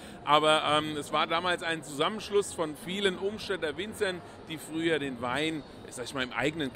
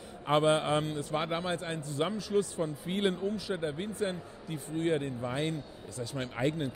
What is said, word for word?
Aber ähm, es war damals ein Zusammenschluss von vielen Umstädter Winzern, die früher den Wein, sag ich mal, im eigenen